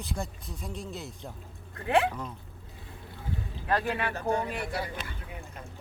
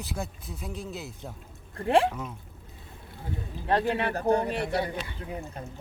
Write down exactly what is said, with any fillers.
같이 생긴 게 있어. 그래? 어. 여기는 공회장이야.